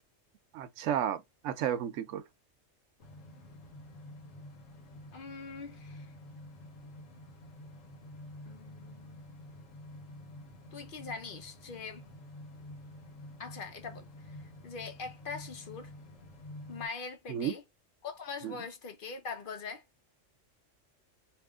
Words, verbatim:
আচ্ছা, আচ্ছা এখন তুই কর। উম তুই কি জানিস যে, আচ্ছা এটা বল, যে একটা শিশুর মায়ের হুম, পেটে কত মাস হুম। বয়স থেকে দাঁত গজায়?